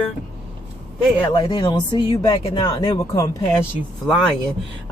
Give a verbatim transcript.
They act like they don't see you backing out and they will come past you flying.